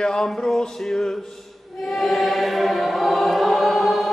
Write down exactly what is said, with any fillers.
Ambrosius.